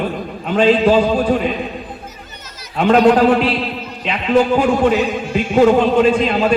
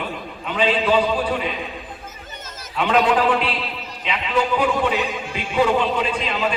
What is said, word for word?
আমরা এই দশ বছরে আমরা মোটামুটি এক লক্ষর উপরে বৃক্ষরোপণ করেছি আমাদের